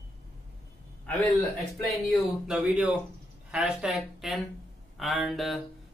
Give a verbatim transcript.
I will explain you the video hashtag ten and uh,